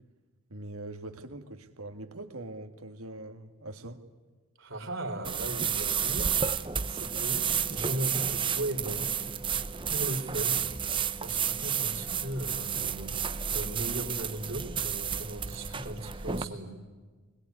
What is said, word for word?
Mais euh, je vois très bien de quoi tu parles. Mais pourquoi t'en t'en viens à ça? Ah ah, là où je veux en venir, c'est que j'ai noté toi et moi pour le fun, raconte un petit peu euh, nos meilleures anecdotes, euh, qu'on en discute un petit peu ensemble.